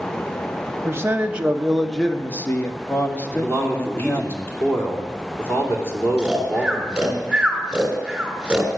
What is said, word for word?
Percentage of illegitimacy in Protestant counties. Spoil, all that's low is false.